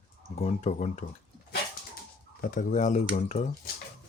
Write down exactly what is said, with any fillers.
ঘন্ট ঘন্ট পাতাকপি আলুর ঘন্ট